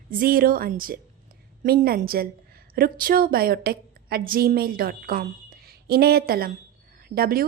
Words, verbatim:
Zero அஞ்சு. மின்னஞ்சல் ருக்ஷோ Biotech at Gmail dot com. இணையதளம் டபிள்யூ